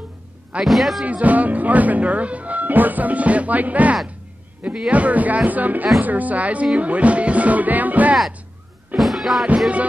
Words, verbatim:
I guess he's a carpenter or some shit like that. If he ever got some exercise, he wouldn't be so damn fat. God is a